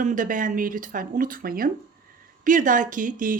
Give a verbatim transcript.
Videomu da beğenmeyi lütfen unutmayın. Bir dahaki değişik